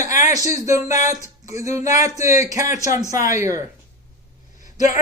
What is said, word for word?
The ashes do not do not uh, catch on fire.